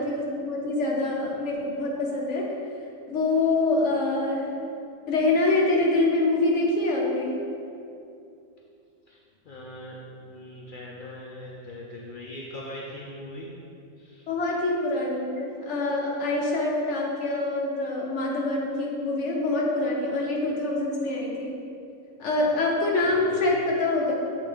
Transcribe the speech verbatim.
देखिए मुझे बहुत ही ज़्यादा मेरे को बहुत पसंद है। वो अ, रहना है तेरे दिल में मूवी देखी है आपने? अ, न- रहना है तेरे दिल में, ये कब आई थी ये मूवी? बहुत ही पुरानी है। अ, आयशा टाकिया और अ, माधवन की मूवी है, बहुत पुरानी, अर्ली टू थाउजेंड्स में आई थी। अ, आपको नाम शायद पता होगा।